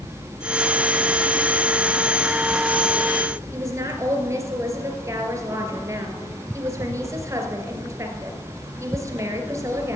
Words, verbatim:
He was not old Miss Elizabeth Gower's lodger now. He was her niece's husband in perfecto. He was to marry Priscilla Gower.